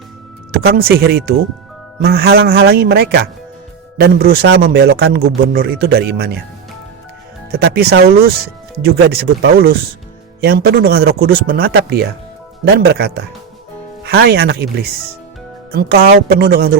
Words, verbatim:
Tukang sihir itu menghalang-halangi mereka dan berusaha membelokkan gubernur itu dari imannya. Tetapi Saulus, juga disebut Paulus, yang penuh dengan Roh Kudus menatap dia dan berkata, "Hai anak iblis, engkau penuh dengan